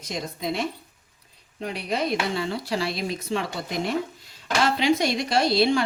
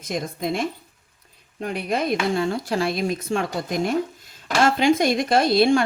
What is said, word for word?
ಸೇರಿಸ್ತೇನೆ ನೋಡಿ. ಈಗ ಇದನ್ನು ನಾನು ಚೆನ್ನಾಗಿ ಮಿಕ್ಸ್ ಮಾಡ್ಕೊತೀನಿ ಫ್ರೆಂಡ್ಸ್. ಇದಕ್ಕೆ ಏನು